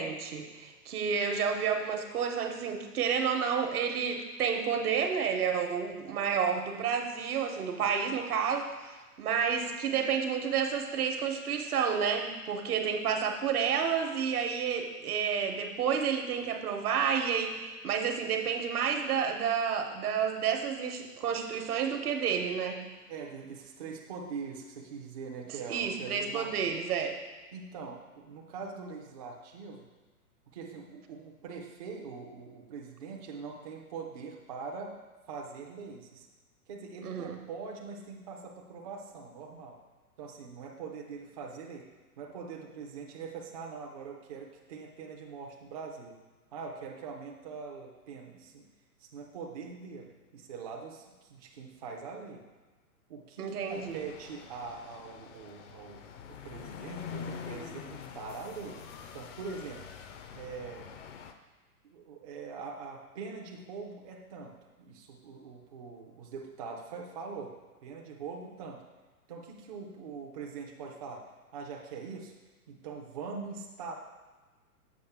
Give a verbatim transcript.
Que eu já ouvi algumas coisas, assim, que querendo ou não, ele tem poder, né? Ele é o maior do Brasil, assim, do país, no caso, mas que depende muito dessas três constituições, né? Porque tem que passar por elas e aí é, depois ele tem que aprovar, e aí, mas assim, depende mais da, da, das, dessas constituições do que dele, né? É, desses três poderes que você quis dizer, né? Que é Isso, três poderes, é. Então, no caso do legislativo, porque assim, o, o prefeito, o, o presidente, ele não tem poder para fazer leis. Quer dizer, ele uhum. não pode, mas tem que passar por aprovação, normal. Então, assim, não é poder dele fazer lei. Não é poder do presidente, ele vai falar assim, ah, não, agora eu quero que tenha pena de morte no Brasil. Ah, eu quero que aumente a pena. Isso, isso não é poder dele. Isso é lá dos, de quem faz a lei. O que compete ao, ao, ao presidente é executar a lei. Então, por exemplo, é, é, a, a pena de roubo é tanto. Isso o, o, os deputados falou, pena de roubo tanto. Então o que, que o, o presidente pode falar? Ah, já que é isso, então vamos estar